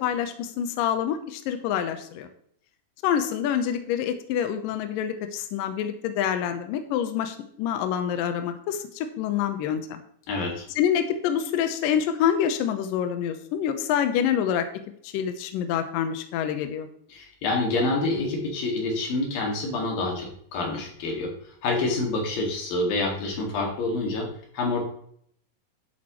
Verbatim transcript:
paylaşmasını sağlamak işleri kolaylaştırıyor. Sonrasında öncelikleri etki ve uygulanabilirlik açısından birlikte değerlendirmek ve uzmanlaşma alanları aramak da sıkça kullanılan bir yöntem. Evet. Senin ekipte bu süreçte en çok hangi aşamada zorlanıyorsun? Yoksa genel olarak ekip içi iletişim mi daha karmaşık hale geliyor? Yani genelde ekip içi iletişimin kendisi bana daha çok karmaşık geliyor. Herkesin bakış açısı ve yaklaşımı farklı olunca hem